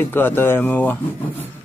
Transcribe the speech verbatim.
Cơ tôi mua